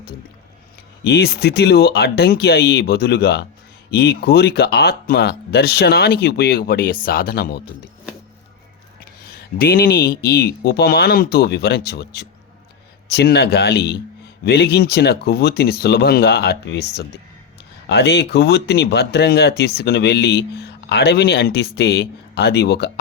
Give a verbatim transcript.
ఈ స్థితిలో అడ్డంకి అయ్యే బదులుగా ఈ కోరిక ఆత్మ దర్శనానికి ఉపయోగపడే సాధనమవుతుంది. దీనిని ఈ ఉపమానంతో వివరించవచ్చు. చిన్న గాలి వెలిగించిన కొవ్వొత్తిని సులభంగా ఆర్పివేస్తుంది. అదే కొవ్వొత్తిని భద్రంగా తీసుకుని వెళ్ళి అడవిని అంటిస్తే అది ఒక